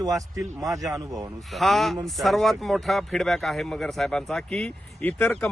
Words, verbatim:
वाचतील माझ्या अनुभवानुसार. हा सर्वात मोठा फीडबॅक आहे मगर साहेबांचा की इतर